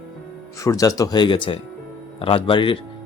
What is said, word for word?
সূর্যাস্ত হয়ে গেছে। রাজবাড়ির